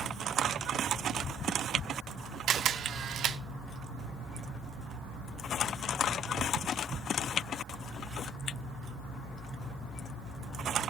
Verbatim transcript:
(no speech)